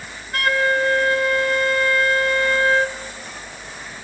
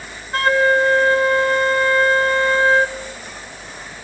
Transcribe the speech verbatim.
(no speech)